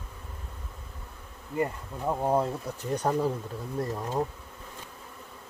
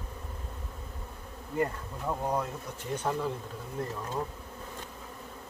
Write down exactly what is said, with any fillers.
예, 한번 하고 이것도 제산란에 들어갔네요.